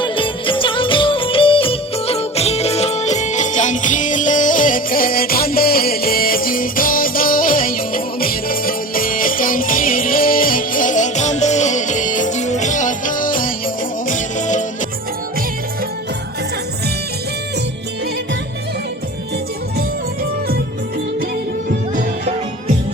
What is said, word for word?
(no speech)